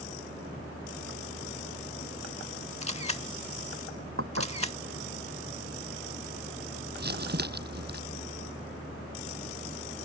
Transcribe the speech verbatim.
(no speech)